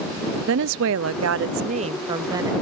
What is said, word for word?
Venezuela got its name from Venice.